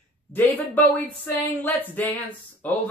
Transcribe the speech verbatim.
David Bowie sang, "Let's Dance." Oh,